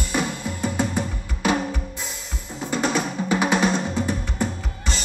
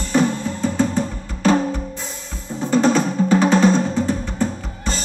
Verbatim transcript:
(no speech)